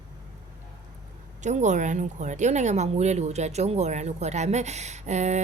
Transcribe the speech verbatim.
中国人လို့ခေါ်တယ်တရုတ်နိုင်ငံမှာမွေးတဲ့လူကိုကျတော့中国人လို့ခေါ်တယ်ဒါပေမဲ့အဲ